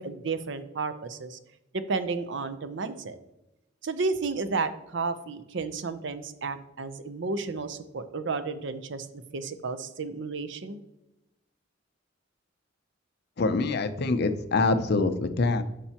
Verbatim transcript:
different purposes depending on the mindset. So, do you think that coffee can sometimes act as emotional support rather than just the physical stimulation? For me, I think it's absolutely can.